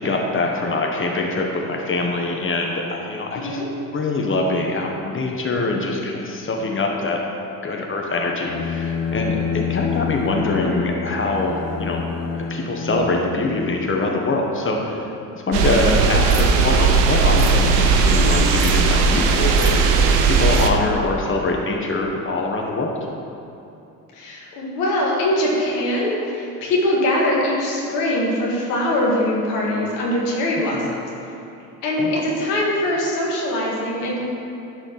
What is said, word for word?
got back from a camping trip with my family, and, uh, you know, I just really love being out in nature and just kinda soaking up that good earth energy. And it kinda got me wondering how, you know, people celebrate the beauty of nature around the world. So I just wanted to ask you, what what often in countries like you, people honor or celebrate nature all around the world? Well, in Japan, people gather each spring for flower viewing parties under cherry blossoms. And it's a time for socializing and